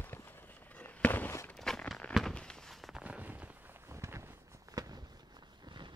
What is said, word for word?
(no speech)